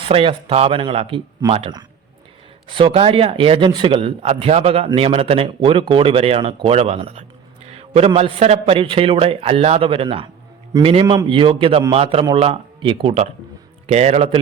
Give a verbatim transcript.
ആശ്രയ സ്ഥാപനങ്ങളാക്കി മാറ്റണം. സ്വകാര്യ ഏജൻസികൾ അധ്യാപക നിയമനത്തിന് ഒരു കോടി വരെയാണ് കോഴ വാങ്ങുന്നത്. ഒരു മത്സര പരീക്ഷയിലൂടെ അല്ലാതെ വരുന്ന മിനിമം യോഗ്യത മാത്രമുള്ള ഈ കൂട്ടർ കേരളത്തിൽ